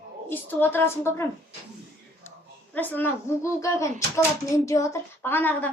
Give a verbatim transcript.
Истеп отыр асың кыпырым. Расылна Google-га чоколад мен жеп отыр. Баганагыдан